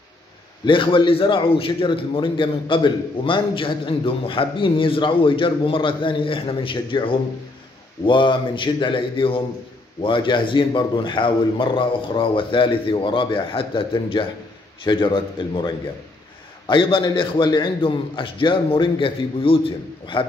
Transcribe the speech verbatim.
الإخوة اللي زرعوا شجرة المورينجا من قبل وما نجحت عندهم وحابين يزرعوها ويجربوا مرة ثانية، إحنا بنشجعهم وبنشد على إيديهم وجاهزين برضو نحاول مرة أخرى وثالثة ورابعة حتى تنجح شجرة المورينجا. أيضا الإخوة اللي عندهم أشجار مورينجا في بيوتهم وحابين